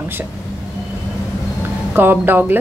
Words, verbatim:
function. Cobb Douglas